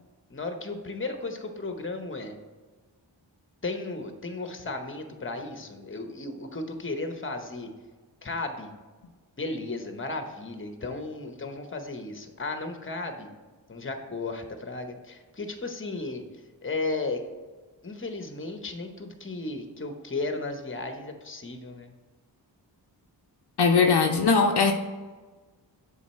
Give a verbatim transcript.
Na hora que a primeira coisa que eu programo é tenho, tenho orçamento para isso? Eu, eu, o que eu tô querendo fazer cabe? Beleza, maravilha. Então, então vamos fazer isso. Ah, não cabe? Então já corta, praga. Porque, tipo assim, é, infelizmente, nem tudo que, que eu quero nas viagens é possível, né? É verdade. Não, é.